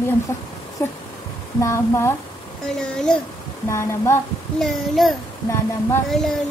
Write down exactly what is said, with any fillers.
Nama. Nana. Nanama. Nana. Nanama.